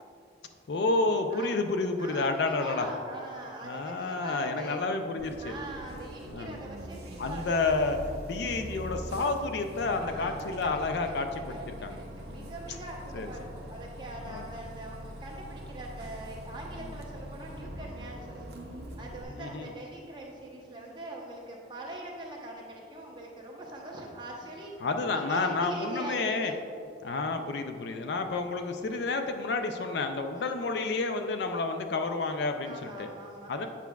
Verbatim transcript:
ஓ! புரியுது, புரியுது, புரியுது. அடடடடா! ஆ எனக்கு நல்லாவே புரிஞ்சிருச்சு. அ அந்த டி.ஐ.ஜியோட சாதுரியத்த அந்த காட்சியில அழகா காட்சிப்படுத்தியிருக்காங்க. மிக மிக சரி, அற்புதமா சரி. இருக்கும். அத கே அந்த அந்த அவங்க கண்டுபிடிக்கிற அந்த ஆங்கிலத்துல சொல்லப்போனா நியூட்டன் ஆன்சர். அது வந்து அந்த ம்ஹ்ம். டெல்லி கிரைம் சீரிஸ்ல வந்து உங்களுக்கு பல இடங்கள்ல காண கிடைக்கும். உங்களுக்கு ரொம்ப சந்தோஷம். ஆக்சுவலி அதுதான். இந்த நான் நான் டி.ஐ.ஜி முன்னமே ஆன்சர் ஆ புரியுது, புரியுது. நான் இப்ப உங்களுக்கு சிறிது நேரத்துக்கு முன்னாடி சொன்னேன். அந்த உடல் மொழியிலேயே வந்து நம்மள வந்து கவருவாங்க அப்படின்னு சொல்லிட்டு. ஆமா, ஆமா. அத